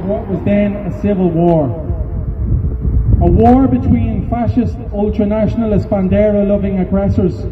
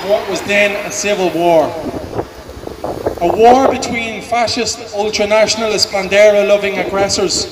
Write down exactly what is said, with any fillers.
What was then a civil war. A war between fascist ultranationalist Bandera-loving aggressors